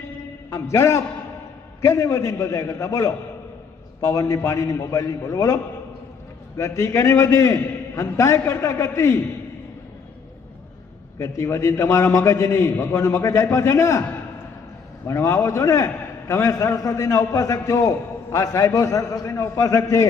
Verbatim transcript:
આમ ઝડપ કેને વધીને બધા કરતા બોલો, પવનની પાણીની મોબાઈલની બોલો બોલો, ગતિ કેને વધી હંતાય કરતા ગતિ ગતિ વધી તમારા મગજની. ભગવાન મગજ આપ્યા છે ને, ભણવા આવો છો ને તમે, સરસ્વતીના ઉપાસક છો. આ સાહેબો સરસ્વતીના ઉપાસક છે.